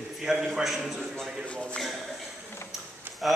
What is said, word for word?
if you have any questions or if you want to get involved.